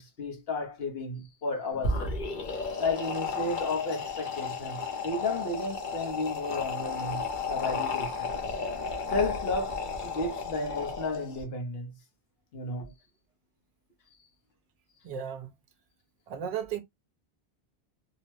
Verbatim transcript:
we start living for ourselves. Like instead of expectations, freedom begins when we no longer need the validation. Self love gives the emotional independence, you know. Yeah. Another thing